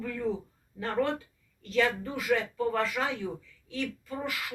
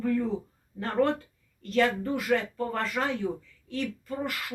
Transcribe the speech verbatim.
люблю народ, я дуже поважаю і прошу